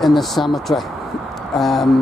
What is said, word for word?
in the cemetery. Um,